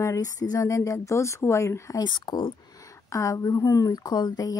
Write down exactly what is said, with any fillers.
primary season. Then there are those who are in high school, uh, whom we call the